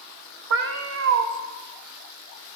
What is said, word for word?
(no speech)